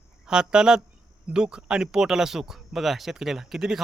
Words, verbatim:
हाताला दुःख आणि पोटाला सुख. बघा शेतकऱ्याला किती बी